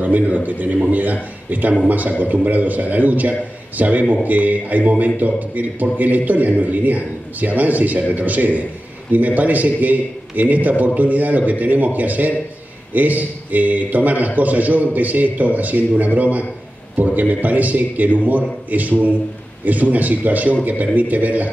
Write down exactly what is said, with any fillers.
Por lo menos los que tenemos mi edad estamos más acostumbrados a la lucha, sabemos que hay momentos, porque la historia no es lineal, se avanza y se retrocede, y me parece que en esta oportunidad lo que tenemos que hacer es eh, tomar las cosas. Yo empecé esto haciendo una broma porque me parece que el humor es, un, es una situación que permite ver las